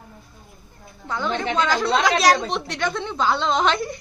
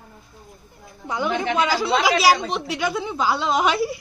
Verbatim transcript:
ভালো করে পড়াশোনাটা জ্ঞান বুদ্ধিটা যেন ভালো হয়।